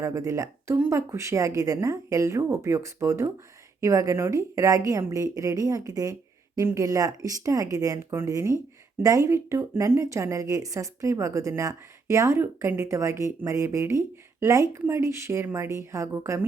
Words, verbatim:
ಆಗೋದಿಲ್ಲ. ತುಂಬ ಖುಷಿಯಾಗಿ ಇದನ್ನು ಎಲ್ಲರೂ ಉಪಯೋಗಿಸ್ಬೋದು. ಇವಾಗ ನೋಡಿ ರಾಗಿ ಅಂಬಲಿ ರೆಡಿಯಾಗಿದೆ. ನಿಮಗೆಲ್ಲ ಇಷ್ಟ ಆಗಿದೆ ಅಂದ್ಕೊಂಡಿದ್ದೀನಿ. ದಯವಿಟ್ಟು ನನ್ನ ಚಾನಲ್ಗೆ ಸಬ್ಸ್ಕ್ರೈಬ್ ಆಗೋದನ್ನು ಯಾರು ಖಂಡಿತವಾಗಿ ಮರೆಯಬೇಡಿ. ಲೈಕ್ ಮಾಡಿ, ಶೇರ್ ಮಾಡಿ ಹಾಗೂ ಕಮೆಂಟ್